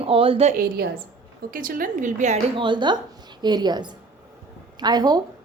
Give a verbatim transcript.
all the areas. Okay children, we'll be adding all the areas. I hope